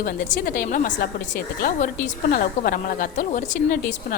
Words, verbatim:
வந்துருச்சு. இந்த டைமில் மசாலா பொடி சேர்த்துக்கலாம். ஒரு டீஸ்பூன் அளவுக்கு வரமிளகாத்தூள், ஒரு சின்ன டீஸ்பூன்